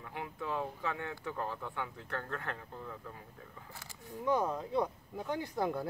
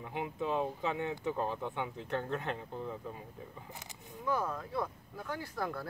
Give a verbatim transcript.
本当はお金とか渡さんといかんぐらいのことだと思うけどまあ要は中西さんがね